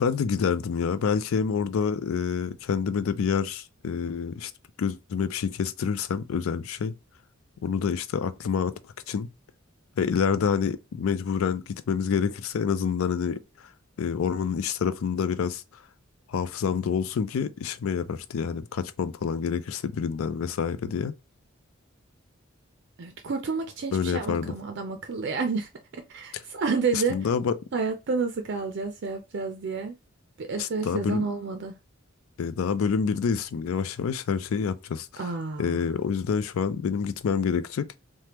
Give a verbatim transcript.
Ben de giderdim ya. Belki hem orada e, kendime de bir yer, e, işte gözüme bir şey kestirirsem, özel bir şey. Onu da işte aklıma atmak için ve ileride hani mecburen gitmemiz gerekirse en azından hani e, ormanın iç tarafında biraz hafızamda olsun ki işime yarar diye. Yani kaçmam falan gerekirse birinden vesaire diye. Evet, kurtulmak için hiçbir Öyle şey yapmak yapardım. ama adam akıllı yani. Sadece Aslında bak, hayatta nasıl kalacağız, şey yapacağız diye. Bir S O S daha sezon bölüm olmadı. e, daha bölüm birdeyiz şimdi. Yavaş yavaş her şeyi yapacağız. E, Aa, o yüzden şu an benim gitmem gerekecek.